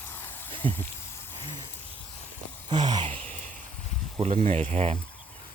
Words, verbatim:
พูดแล้วเหนื่อยแทน